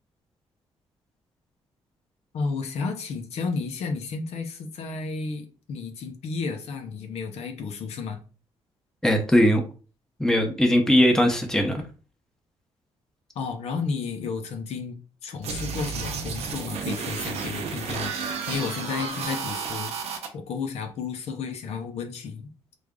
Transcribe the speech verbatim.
哦，我想要请教你一下，你现在是在你已经毕业了上，你没有在读书是吗？哎，对，没有，已经毕业一段时间了。哦，然后你有曾经从事过什么工作吗？可以分享给我听听吗？因为我现在正在读书，我过后想要步入社会，想要问起